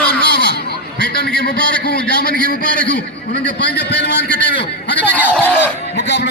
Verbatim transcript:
Batten की मुबारक हूँ, जामन की मुबारक हूँ। उन्होंने पंज पहलवान कटे हुए मुकाबला